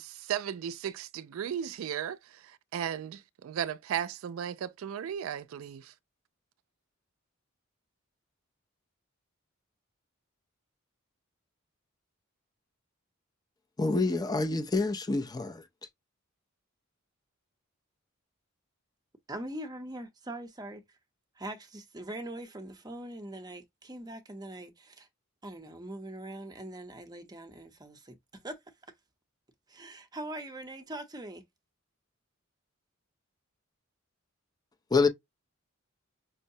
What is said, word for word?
seventy-six degrees here, and I'm going to pass the mic up to Maria, I believe. Maria, are you there, sweetheart? I'm here. I'm here. Sorry, sorry. I actually s- ran away from the phone and then I came back and then I, I don't know, moving around and then I laid down and I fell asleep. How are you, Renee? Talk to me. Well,